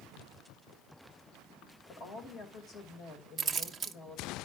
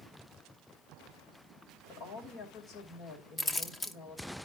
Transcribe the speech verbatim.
All the efforts of men in the most developed